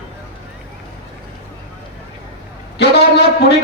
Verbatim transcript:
Kedarnath Pune